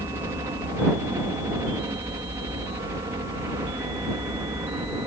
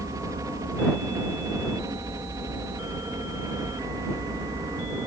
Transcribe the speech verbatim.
(no speech)